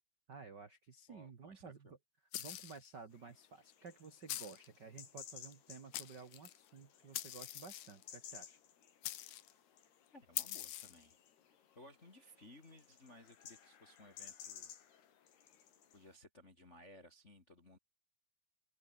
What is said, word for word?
Ah, eu acho que Ou sim. mais Vamos fazer, tranquilo? va- vamos começar do mais fácil. O que é que você gosta? Que a gente pode fazer um tema sobre algum assunto que você goste bastante. O que é que você acha? É, é uma boa também. Eu gosto muito de filmes, mas eu queria que isso fosse um evento, podia ser também de uma era, assim, todo mundo.